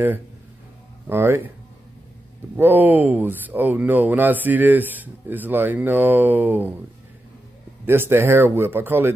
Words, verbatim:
Yeah. All right. Rose. Oh no. When I see this, it's like, no. This the hair whip. I call it